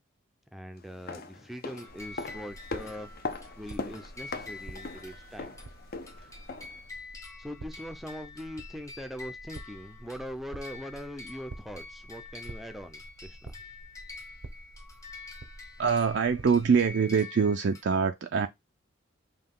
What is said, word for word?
and uh, the freedom is what uh, will is necessary in today's time. So this was some of the things that I was thinking. What are what are what are your thoughts? What can you add on, Krishna? Uh, I totally agree with you, Siddharth. And